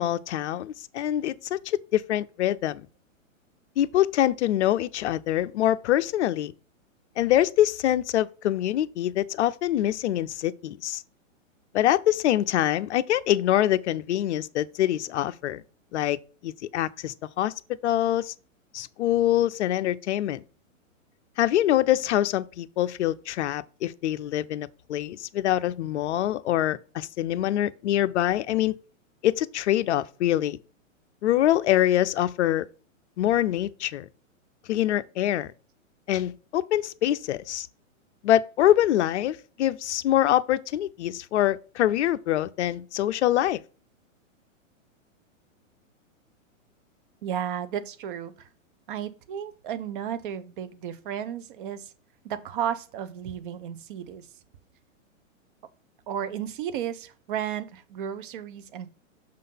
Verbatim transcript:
small towns, and it's such a different rhythm. People tend to know each other more personally, and there's this sense of community that's often missing in cities. But at the same time, I can't ignore the convenience that cities offer, like easy access to hospitals, schools, and entertainment. Have you noticed how some people feel trapped if they live in a place without a mall or a cinema near- nearby? I mean, it's a trade off, really. Rural areas offer more nature, cleaner air, and open spaces. But urban life gives more opportunities for career growth and social life. Yeah, that's true. I think another big difference is the cost of living in cities. Or in cities, rent, groceries, and